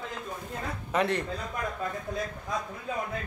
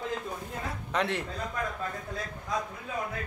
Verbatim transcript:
हाँ जी पहला पहाड़ पा के थले हाथ नहीं लाउंदा